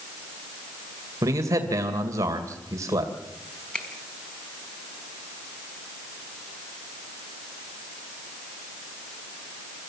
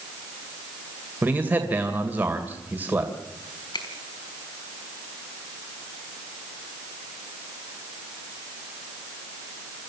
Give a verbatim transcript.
Putting his head down on his arms, he slept.